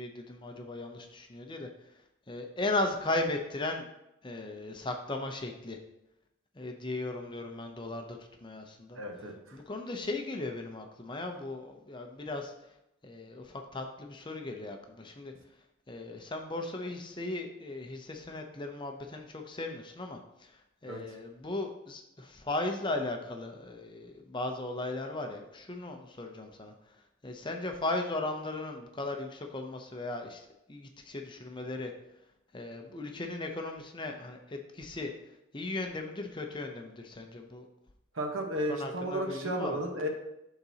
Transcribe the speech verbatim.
dedim acaba yanlış düşünüyor diye de e, en az kaybettiren e, saklama şekli e, diye yorumluyorum ben dolarda tutmayı aslında. Evet, evet. Bu konuda şey geliyor benim aklıma ya bu ya biraz e, ufak tatlı bir soru geliyor aklıma. Şimdi e, sen borsa ve hisseyi e, hisse senetleri muhabbetini çok sevmiyorsun ama e, Evet. bu s- faizle alakalı e, bazı olaylar var ya. Şunu soracağım sana. E, sence faiz oranlarının bu kadar yüksek olması veya işte gittikçe düşürmeleri e, bu ülkenin ekonomisine hani etkisi iyi yönde midir, kötü yönde midir sence bu Kankam e, konu işte tam hakkında olarak şey bilgin var mı? anladın.